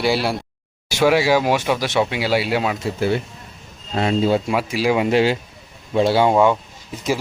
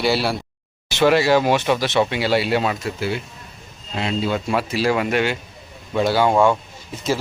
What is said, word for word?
ಇಲ್ಲಿ ನಾನು ಐಶ್ವರ್ಯಾಗೆ most of the shopping ಎಲ್ಲ ಇಲ್ಲೇ ಮಾಡ್ತಿರ್ತೀವಿ ಆ್ಯಂಡ್ ಇವತ್ತು ಮತ್ತೆ ಇಲ್ಲೇ ಬಂದೇವಿ ಬೆಳಗಾವಿ ವಾವ್ ಇದಕ್ಕೆ